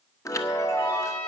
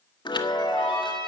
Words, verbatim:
(no speech)